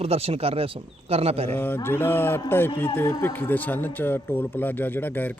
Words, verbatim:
ਪ੍ਰਦਰਸ਼ਨ ਕਰ ਰਿਹਾ ਕਰਨਾ ਪੈ ਰਿਹਾ? ਜਿਹੜਾ ਢਾਈ ਪੀ ਤੇ ਭਿੱਖੀ ਦੇ ਛੰਨ ਚ ਟੋਲ ਪਲਾਜ਼ਾ ਜਿਹੜਾ ਗੈਰ